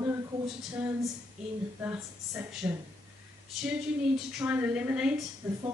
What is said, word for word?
one and a quarter turns in that section. Should you need to try and eliminate the